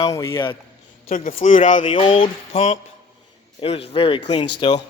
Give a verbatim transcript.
We uh, took the fluid out of the old pump. It was very clean still.